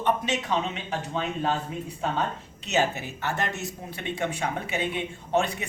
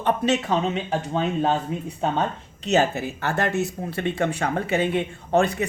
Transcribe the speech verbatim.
अपने खानों में अजवाइन लाजमी इस्तेमाल किया करें। आधा टी स्पून से भी कम शामिल करेंगे और इसके